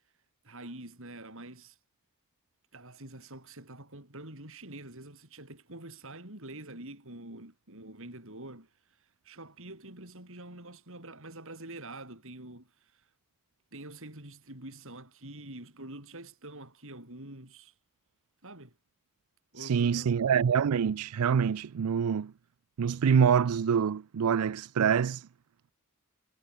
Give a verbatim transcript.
raiz, né? Era mais. Dava a sensação que você estava comprando de um chinês. Às vezes você tinha até que conversar em inglês ali com, o com o vendedor. Shopee, eu tenho a impressão que já é um negócio meio abra- mais abrasileirado. Tem o, tem o centro de distribuição aqui, os produtos já estão aqui, alguns. Sabe? Ou eu tô Sim, sim, é, enganado? realmente, realmente. No, nos primórdios do, do AliExpress,